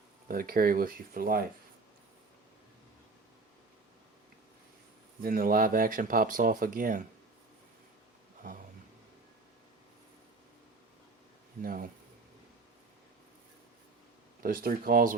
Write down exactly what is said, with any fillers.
Let it carry with you for life. Then the live action pops off again. Um, you know, those three calls